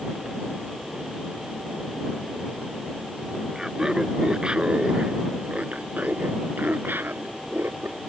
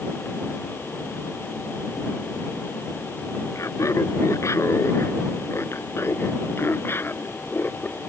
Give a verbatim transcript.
bit of wood, so I can build a good weapon.